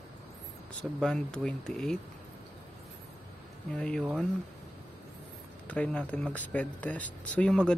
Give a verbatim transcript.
sa band twenty-eight. Ngayon try natin mag speed test. So yung maganda